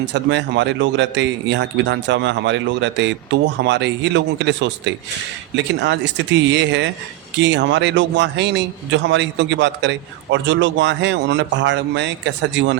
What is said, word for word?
संसद में हमारे लोग रहते, यहाँ की विधानसभा में हमारे लोग रहते तो वो हमारे ही लोगों के लिए सोचते। लेकिन आज स्थिति ये है कि हमारे लोग वहाँ हैं ही नहीं जो हमारे हितों की बात करें, और जो लोग वहाँ हैं उन्होंने पहाड़ में कैसा जीवन